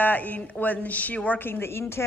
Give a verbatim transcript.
Uh, in when she worked in the Intel.